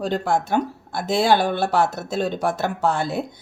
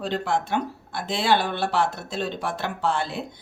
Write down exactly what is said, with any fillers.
ഒരു പാത്രം, അതേ അളവുള്ള പാത്രത്തിൽ ഒരു പാത്രം പാല്,